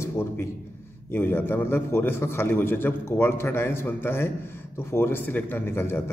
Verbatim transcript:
Four P ये हो जाता है, मतलब फोर एस का खाली हो जाता है। जब कोबाल्ट थर्ड आयंस बनता है तो फोर एस से इलेक्ट्रॉन निकल जाता है।